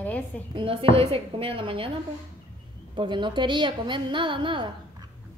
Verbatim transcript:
Merece. ¿Y no así lo dice que comiera en la mañana, pues? Porque no quería comer nada, nada.